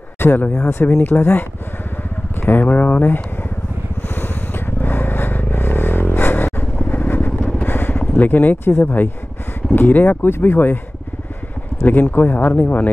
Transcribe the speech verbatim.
चलो यहाँ से भी निकला जाए, कैमरा ऑन है। लेकिन एक चीज़ है भाई, गिरे या कुछ भी होए, लेकिन कोई हार नहीं माने।